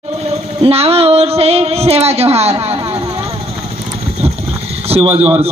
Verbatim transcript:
नावा ओर से सेवा जोहार सेवा जोहार।